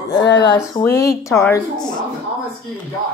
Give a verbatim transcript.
I got sweet tarts.